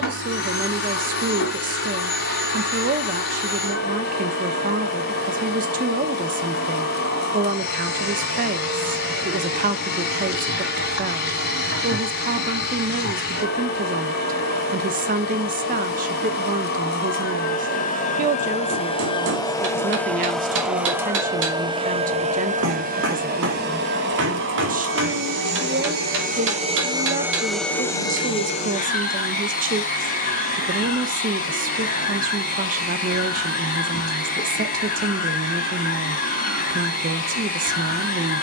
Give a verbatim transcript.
saw him anyway schooled at school, and for all that she would not like him for a father because he was too old or something, or on account of his face, it was a palpable case of Doctor Fell, or his carbuncle nose with the dimples on it, and his sandy moustache a bit white under his nose. Pure jealousy, of course. It was nothing else to draw attention on the account of the gentleman because of anything. She lovely, little tears coursing down his cheeks. You could almost see the swift answering flash of admiration in his eyes that set her tingling a little more. Poor Gertie, the smile leaned